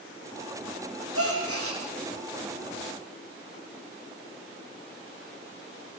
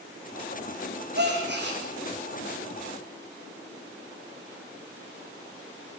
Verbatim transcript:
(no speech)